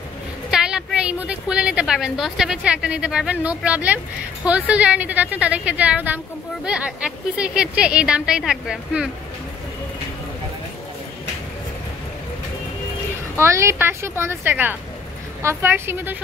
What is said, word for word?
চাইলে আপনারা এই মধ্যে খুলে নিতে পারবেন, দশটা বেছে একটা নিতে পারবেন, নো প্রবলেম। হোলসেল যারা নিতে চাচ্ছেন তাদের ক্ষেত্রে আরো দাম কম পড়বে, আর এক পিসের ক্ষেত্রে এই দামটাই থাকবে। হুম অনলি পাঁচশো পঞ্চাশ টাকা, অফার সীমিত।